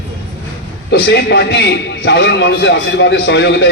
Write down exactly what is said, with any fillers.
তো সেই পার্টি সাধারণ মানুষের আশীর্বাদের সহযোগিতায়